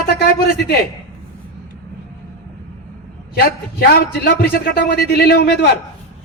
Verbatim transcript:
आता काय परिस्थिती आहे, ह्या ह्या जिल्हा परिषद गटामध्ये दिलेले उमेदवार